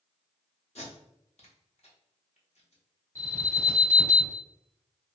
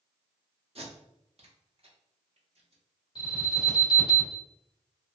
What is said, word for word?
(no speech)